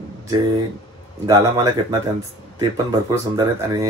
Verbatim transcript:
जे गालामाला घटना त्यांचे ते पण भरपूर सुंदर आहेत आणि